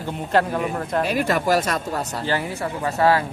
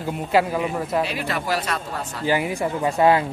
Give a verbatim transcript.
Gemukan kalau menurut saya. Ini udah poel satu pasang. Yang ini satu pasang.